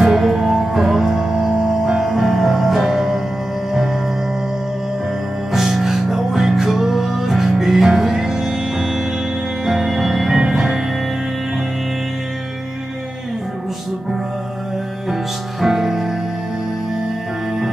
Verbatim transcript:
The brightest